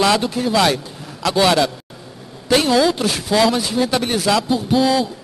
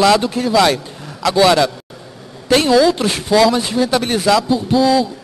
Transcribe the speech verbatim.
lado que ele vai. Agora, tem outras formas de rentabilizar por, por